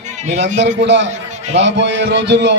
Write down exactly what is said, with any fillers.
మీరందరూ కూడా రాబోయే రోజుల్లో